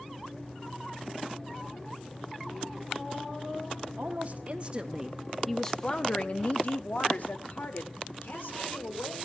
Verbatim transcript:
Almost instantly, he was floundering in knee-deep waters that parted, cascading away